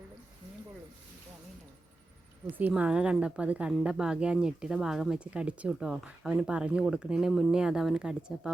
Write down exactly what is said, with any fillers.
ഉസി മാങ്ങ കണ്ടപ്പോൾ അത് കണ്ട ഭാഗം ആ ഞെട്ടിയുടെ ഭാഗം വെച്ച് കടിച്ചു കേട്ടോ. അവന് പറഞ്ഞു കൊടുക്കുന്നതിന് മുന്നേ അത് അവന് കടിച്ചപ്പോൾ